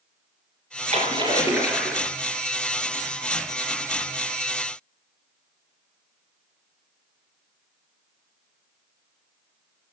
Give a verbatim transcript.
(no speech)